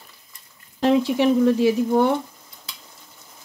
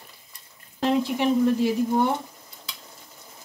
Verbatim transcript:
আমি চিকেনগুলো দিয়ে দিব।